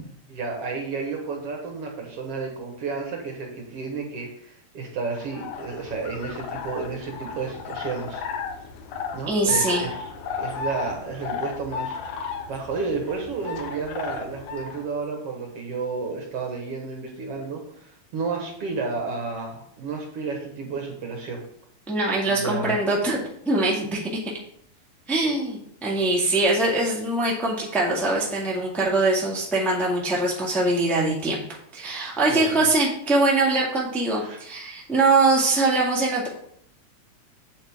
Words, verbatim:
Ya, ahí ya yo contrato a una persona de confianza que es el que tiene que estar así, eh, o sea, en ese tipo, en ese tipo de situaciones, ¿no? Y Es, sí, es, es la, es el puesto más, más jodido. Y por eso en realidad la, la juventud ahora, por lo que yo he estado leyendo, investigando, no aspira a, no aspira a este tipo de superación. no, y los Ya, comprendo totalmente. Y sí, eso es muy complicado, ¿sabes? Tener un cargo de esos te manda mucha responsabilidad y tiempo. Oye, sí. José, qué bueno hablar contigo. Nos hablamos en otro